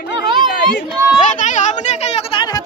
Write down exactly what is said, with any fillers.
हमने का योगदान है।